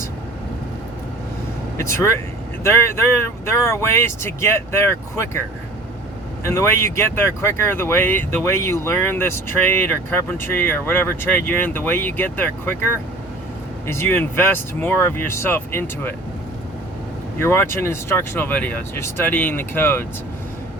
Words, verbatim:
It's re- there there there are ways to get there quicker. And the way you get there quicker, the way the way you learn this trade or carpentry or whatever trade you're in, the way you get there quicker is you invest more of yourself into it. You're watching instructional videos, you're studying the codes,